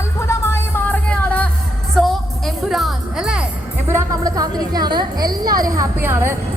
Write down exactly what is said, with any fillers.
അത്ഭുതമായി മാറുകയാണ്. സോ എമ്പുരാൻ അല്ലേ, എമ്പുരാൻ നമ്മൾ കാത്തിരിക്കുകയാണ്. എല്ലാവരും ഹാപ്പിയാണ്.